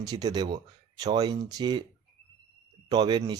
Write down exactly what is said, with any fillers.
ইঞ্চিতে দেব। ছ ইঞ্চি টবের নিচে